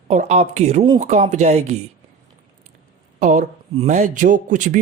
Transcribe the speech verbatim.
और आपकी रूह कांप जाएगी। और मैं जो कुछ भी